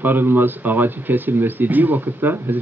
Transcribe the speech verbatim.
Arınmaz ağacı kesilmez dediği vakitte